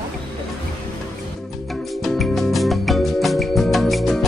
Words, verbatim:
(no speech)